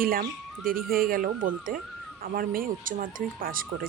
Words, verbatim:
দিলাম, দেরি হয়ে গেল বলতে। আমার মেয়ে উচ্চ মাধ্যমিক পাশ করে